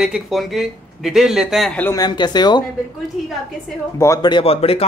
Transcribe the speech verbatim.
एक एक फोन की डिटेल लेते हैं। हेलो मैम, कैसे हो? मैं बिल्कुल ठीक, आप कैसे हो? बहुत बढ़िया बहुत बढ़िया।